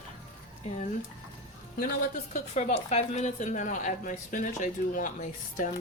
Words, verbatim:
And I'm gonna let this cook for about five minutes and then I'll add my spinach. I do want my stem